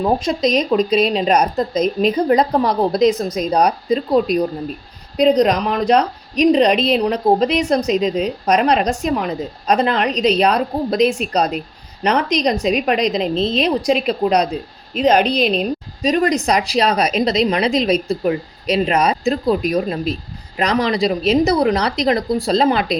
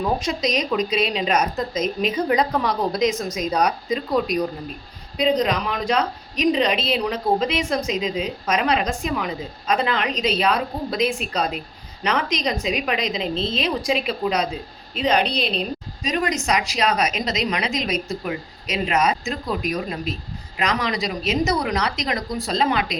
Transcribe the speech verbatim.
மோட்சத்தையே கொடுக்கிறேன் என்ற அர்த்தத்தை மிக விளக்கமாக உபதேசம் செய்தார் திருக்கோட்டியூர் நம்பி. பிறகு ராமானுஜா, இன்று அடியேன் உனக்கு உபதேசம் செய்தது பரம ரகசியமானது, அதனால் இதை யாருக்கும் உபதேசிக்காதே. நாத்திகன் செவிப்பட இதனை நீயே உச்சரிக்க கூடாது. இது அடியேனின் திருவடி சாட்சியாக என்பதை மனதில் வைத்துக்கொள் என்றார் திருக்கோட்டியூர் நம்பி. ராமானுஜரும், எந்த ஒரு நாத்திகனுக்கும் சொல்ல மாட்டேன்